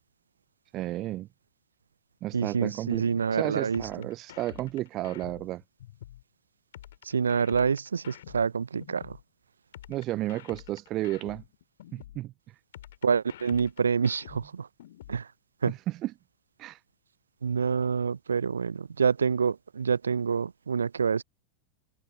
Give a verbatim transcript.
Sí, no Y está sin, tan y complicado. sin O sea, sí haberla está, visto. está complicado, la verdad. Sin haberla visto, sí estaba complicado. No sé, a mí me costó escribirla. ¿Cuál es mi premio? No, pero bueno, ya tengo, ya tengo una que va a